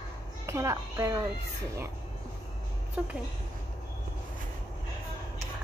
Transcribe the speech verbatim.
cannot barely see it. It's okay.